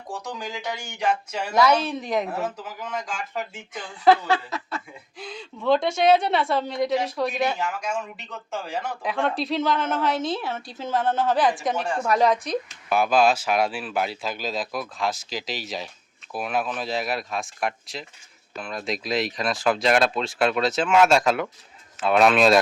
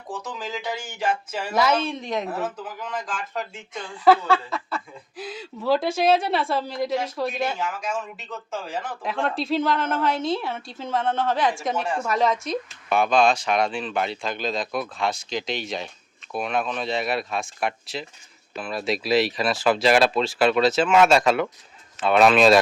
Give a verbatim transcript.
কত মিলিটারি যাচ্ছে লাইন দিয়ে একদম তোমাকে মনে হয় গার্ড ফাট দিচ্ছে বলে ভোট এসে গেছে না সব মিলিটারি ফৌজরা আমাকে এখন রুটি করতে হবে জানো তো এখনো টিফিন বানানো হয়নি এখন টিফিন বানানো হবে আজকে আমি একটু ভালো আছি বাবা সারা দিন বাড়ি থাকলে দেখো ঘাস কেটেই যায় কোনো না কোনো জায়গার ঘাস কাটছে তোমরা দেখলে এইখানে সব জায়গাটা পরিষ্কার করেছে মা দেখালো আবার আমিও